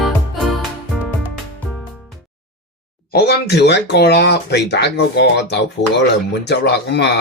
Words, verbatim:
我今調一個啦，皮蛋嗰個豆腐嗰涼拌汁啦，咁啊